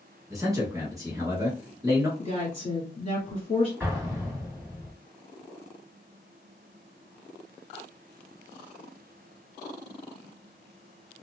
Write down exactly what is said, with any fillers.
The center of gravity, however, lay not... Yeah, it's a natural force.